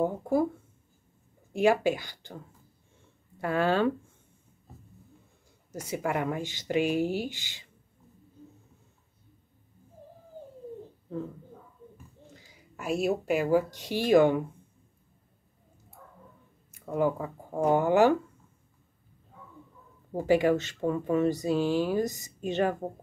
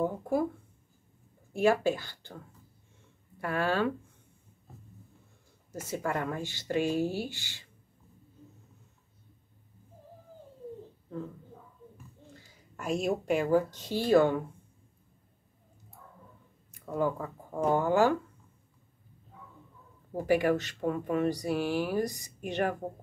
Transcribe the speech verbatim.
Coloco e aperto, tá? Vou separar mais três. Hum. Aí, eu pego aqui, ó, coloco a cola, vou pegar os pomponzinhos e já vou